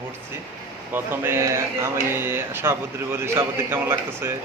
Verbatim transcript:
ঘুরছি। প্রথমে আমি শাহপুত্রী বলি, শাহপুত্রী কেমন লাগতেছে?